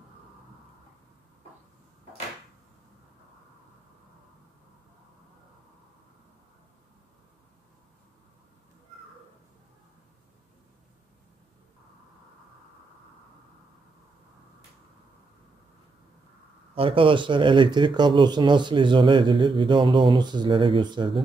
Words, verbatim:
Arkadaşlar, elektrik kablosu nasıl izole edilir? Videomda onu sizlere gösterdim.